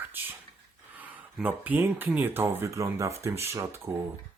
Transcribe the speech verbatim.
No pięknie to wygląda w tym środku.